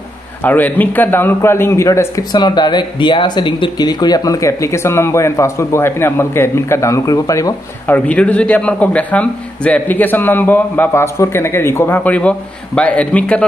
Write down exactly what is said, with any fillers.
আৰু admit card download কৰা link video ডেসক্ৰিপচনত direct দিয়া আছে লিংকটোত ক্লিক কৰি আপোনালোকে এপ্লিকেশন নম্বৰ এণ্ড পাছৱৰ্ড বহাই পিনে আপোনালোকে এডমিট কাৰ্ড ডাউনলোড কৰিব পাৰিব আৰু ভিডিওটো যদি আপোনালোকক দেখাম যে এপ্লিকেশন নম্বৰ বা পাছৱৰ্ড কেনেকৈ ৰিকভাৰ কৰিব বা এডমিট কাৰ্ড